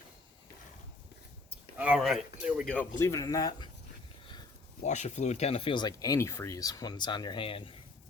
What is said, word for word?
All right, there we go. Believe it or not, washer fluid kind of feels like antifreeze when it's on your hand.